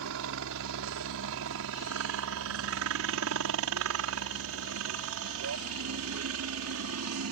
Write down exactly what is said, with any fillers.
(no speech)